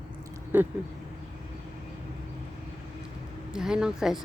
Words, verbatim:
เดี๋ยวให้น้องเขย